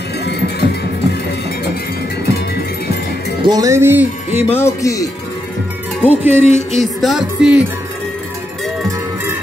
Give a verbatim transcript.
Golemi i malki, kukeri i starci,